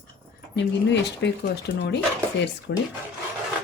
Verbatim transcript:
ನಿಮ್ಗೆ ಇನ್ನೂ ಎಷ್ಟು ಬೇಕೋ ಅಷ್ಟು ನೋಡಿ ಸೇರಿಸ್ಕೊಳ್ಳಿ.